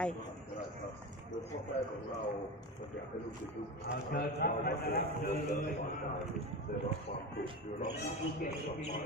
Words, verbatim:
เชิญครับใครจะรับเชิญเลย